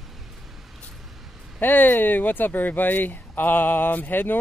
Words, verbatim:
Hey, what's up everybody? Um, heading over